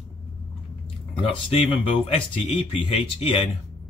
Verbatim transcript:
We've got Stephen Booth, S T E P H E N